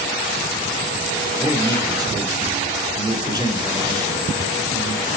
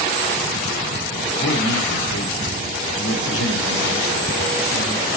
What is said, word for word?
Bonito, muito gentil.